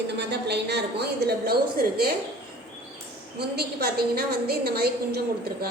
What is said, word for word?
இந்த மாதிரி தான் ப்ளைனாக இருக்கும். இதில் ப்ளவுஸ் இருக்குது. முந்திக்கு பார்த்தீங்கன்னா வந்து இந்த மாதிரி குஞ்சம் கொடுத்துருக்காங்க.